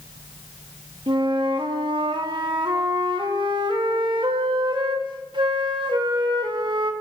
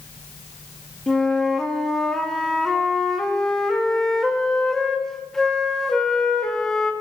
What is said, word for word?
(no speech)